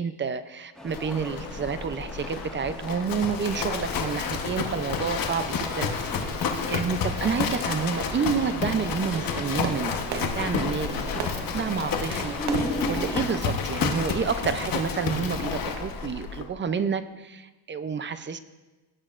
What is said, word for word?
أنت ما بين الالتزامات والاحتياجات بتاعتهم وما بين شغلك من ناحيتين، فالموضوع صعب جدًا. يعني طَب أنا عايزة أفهم هُم إيه نوع الدعم اللي هُم مستنيينه منك؟ يعني دعم مالي، دعم عاطفي، والّا إيه بالضبط؟ يعني هو إيه أكتر حاجة مثلًا هُم بيطلبوك ويطلبوها منك آآ ومحسس